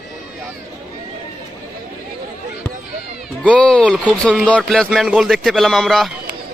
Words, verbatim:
গোল, খুব সুন্দর প্লেসমেন্ট, গোল দেখতে পেলাম আমরা।